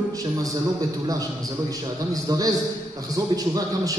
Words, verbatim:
שמזלו בתולה, שמזלו אישה. אדם יזדרז לחזור בתשובה כמה ש...